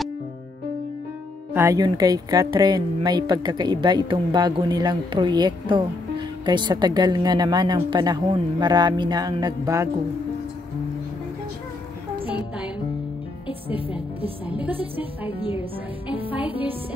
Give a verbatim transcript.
Ayon kay Catherine, may pagkakaiba itong bago nilang proyekto. Kaysa tagal nga naman ng panahon, marami na ang nagbago. Same time, it's different this time because it's been five years. And five years